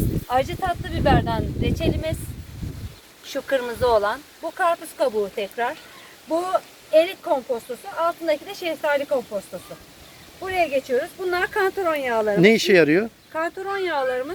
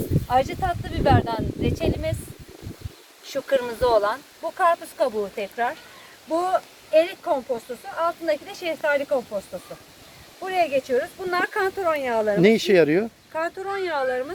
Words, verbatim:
acı tatlı biberden reçelimiz. Şu kırmızı olan. Bu karpuz kabuğu tekrar. Bu erik kompostosu. Altındaki de şeftali kompostosu. Buraya geçiyoruz. Bunlar kantaron yağları. Ne işe yarıyor? Kantaron yağlarımız